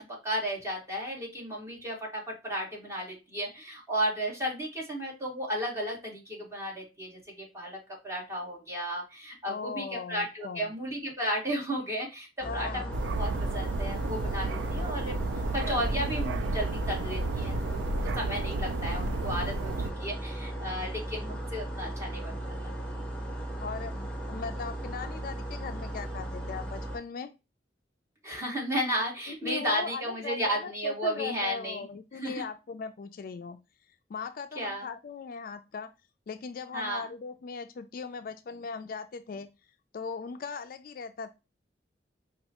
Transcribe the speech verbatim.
पका रह जाता है, लेकिन मम्मी जो है फटाफट पराठे बना लेती है और सर्दी के समय तो वो अलग-अलग तरीके के बना लेती है, जैसे कि पालक का पराठा हो गया अ, गोभी के ओह! पराठे हो गए, अच्छा। मूली के पराठे हो गए, तो पराठा मुझको बहुत पसंद है, वो बना लेती है और कचौरियाँ भी जल्दी तल लेती हैं, तो उनको समय नहीं लगता है, उनको आदत हो चुकी है अ, लेकिन मुझसे उतना अच्छा नहीं बन पाता। और मतलब आपके नानी-दादी के घर में क्या खाते थे आप बचपन में? मैं ना क्योंकि मेरी वो दादी का अलग मुझे रहता है याद ना, नहीं है, वो स्पेशल अभी रहता है है वो, नहीं। इसीलिए आपको मैं पूछ रही हूँ। माँ का तो हम क्या? खाते ही हैं हाथ का, लेकिन जब हम हाँ। हॉलिडेज़ में या छुट्टियों में बचपन में हम जाते थे, तो उनका अलग ही रहता